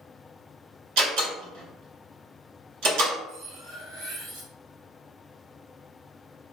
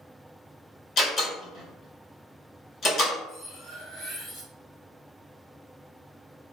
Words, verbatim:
(no speech)